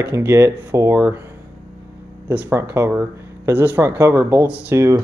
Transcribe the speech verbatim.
I can get for this front cover, because this front cover bolts to